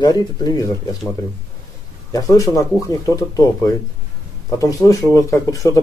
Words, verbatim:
Горит и телевизор, я смотрю. Я слышу, на кухне кто-то топает. Потом слышу, вот как вот что-то